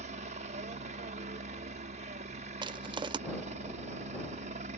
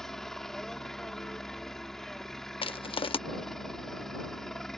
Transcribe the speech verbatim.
(no speech)